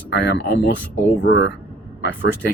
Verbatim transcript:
I am almost over my first tank